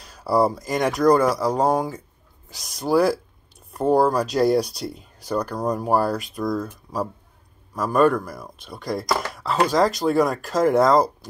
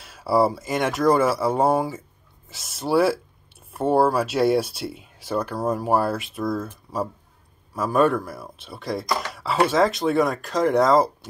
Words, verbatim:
Um, and I drilled a, a long slit for my J S T, so I can run wires through my my motor mount. Okay, I was actually going to cut it out,